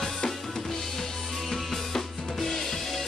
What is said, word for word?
(no speech)